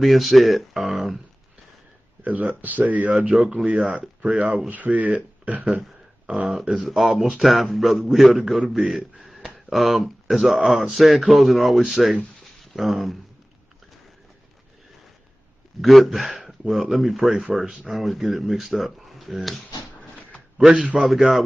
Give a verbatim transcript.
Being said, um, as I say uh, jokingly, I pray I was fed. uh, it's almost time for Brother Will to go to bed. Um, as I uh, say in closing, I always say, um, good. Well, let me pray first. I always get it mixed up. Yeah. Gracious Father God,